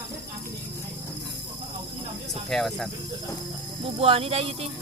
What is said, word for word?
สุดแท้ว่าสั่นบัวบัวนี่ได้อยู่ติ